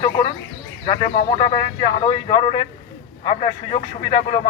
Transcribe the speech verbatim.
করুন যাতে মমতা ব্যানার্জি আরও এই ধরনের আপনার সুযোগ সুবিধাগুলো